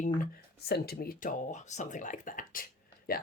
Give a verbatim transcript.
centimeter or something like that. Yeah.